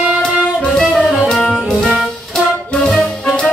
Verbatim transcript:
(no speech)